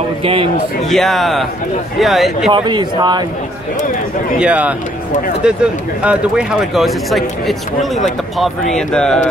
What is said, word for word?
With gangs. Yeah, yeah. It, Poverty it, is high. Yeah, the the uh, the way how it goes, it's like it's really like the poverty and the